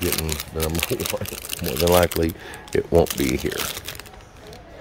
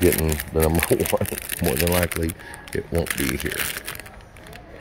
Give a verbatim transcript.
getting the number one. More than likely, it won't be here.